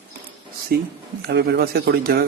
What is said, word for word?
सी यहाँ पे मेरे पास ये थोड़ी जगह